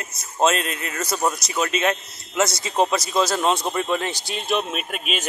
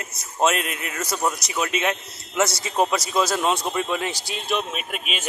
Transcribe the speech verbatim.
और ये रेडिएटर से बहुत अच्छी क्वालिटी का है। प्लस इसकी कॉपर्स की कॉइल है, नॉन कॉपर कॉइल है। स्टील जो मीटर गेज